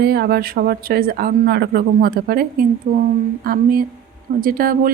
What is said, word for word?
আবার সবার চয়েস অন্য আরেক রকম হতে পারে, কিন্তু আমি যেটা বলি